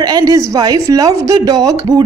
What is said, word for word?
and his wife loved the dog Buddha